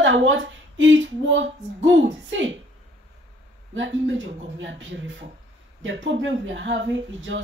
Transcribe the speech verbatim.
that what? It was good. See, we are image of God. We are beautiful. The problem we are having is just